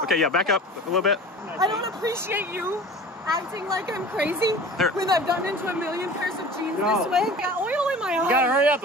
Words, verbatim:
Okay, yeah, back up a little bit. I don't appreciate you acting like I'm crazy there. When I've gotten into a million pairs of jeans no. this way. I got oil in my eyes. You gotta hurry up.